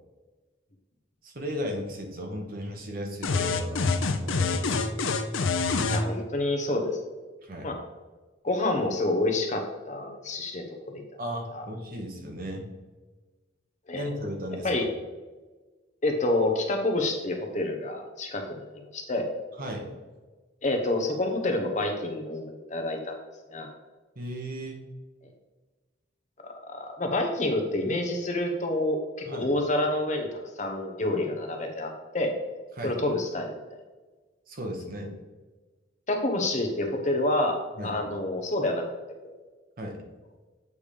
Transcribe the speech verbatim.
それ以外の季節は本当に走りやすいです。いや、本当にそうですね。はい。まあ、ご飯もすごい美味しかったし、知床でいただいあ、美た。味しいですよね。何食え、べたんですか？やっぱり、えっと、北こぶしっていうホテルが近くにありまして、はい。えっと、そこのホテルのバイキングをいただいたんですが、へえ、えあーまあ、バイキングってイメージすると結構はい。大皿の上にたくさん料理が並べてあって、はい。それを取るスタイルで。そうですね。北こぶしっていうホテルは、はい。あの、そうではなくて、こはい。